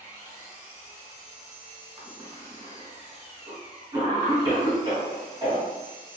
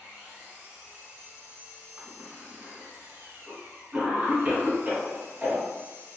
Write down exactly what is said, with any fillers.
(no speech)